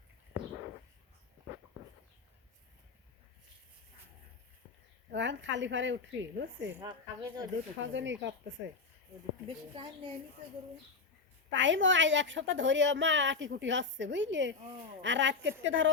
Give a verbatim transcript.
ওখান খালি ফারে উঠবি বুঝছি দুধ খজনই করতেছে বেশি টাইম নেয়নি তো করবো টাইম এক সপ্তাহ ধরে মা আটি কুটি হচ্ছে বুঝলি আর রাত কেটে ধরো